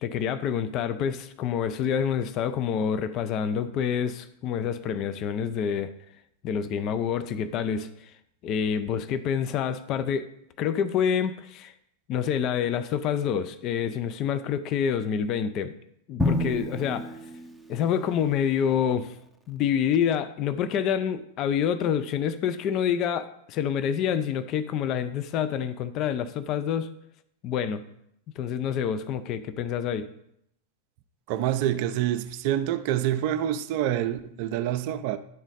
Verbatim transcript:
Te quería preguntar, pues, como estos días hemos estado como repasando, pues, como esas premiaciones de, de los Game Awards y qué tales. Eh, ¿vos qué pensás? Parte, creo que fue, no sé, la de Last of Us dos, eh, si no estoy mal, creo que dos mil veinte. Porque, o sea, esa fue como medio dividida, no porque hayan habido otras opciones, pues, que uno diga se lo merecían, sino que como la gente estaba tan en contra de Last of Us dos, bueno. Entonces, no sé, vos como que, ¿qué pensás ahí? ¿Cómo así? Que sí, siento que sí fue justo el, el de Last of Us.